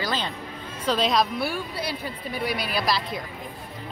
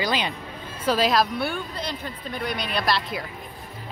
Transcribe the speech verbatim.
Land. So they have moved the entrance to Midway Mania back here.